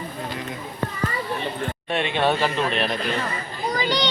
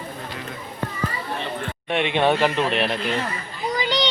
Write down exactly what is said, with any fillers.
അത് കണ്ടുകൂടെ എനിക്ക്